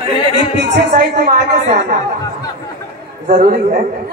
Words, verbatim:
पीछे सही, तुम आगे से आना जरूरी है।